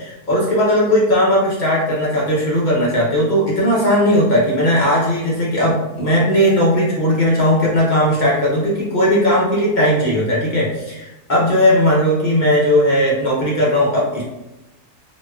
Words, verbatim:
और उसके बाद अगर कोई काम आप स्टार्ट करना चाहते हो, शुरू करना चाहते हो, तो इतना आसान नहीं होता कि मैंने आज ही, जैसे कि अब मैं अपनी नौकरी छोड़ के मैं चाहूँ कि अपना काम स्टार्ट कर दूँ, क्योंकि कोई भी काम के लिए टाइम चाहिए होता है, ठीक है। अब जो है मान लो कि मैं जो है नौकरी कर रहा हूँ, अब